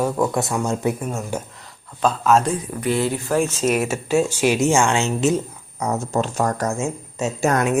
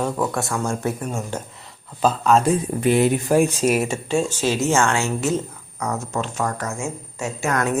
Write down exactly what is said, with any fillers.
ഒക്കെ സമർപ്പിക്കുന്നുണ്ട്. അപ്പം അത് വെരിഫൈ ചെയ്തിട്ട് ശരിയാണെങ്കിൽ അത് പുറത്താക്കാതെ, തെറ്റാണെങ്കിൽ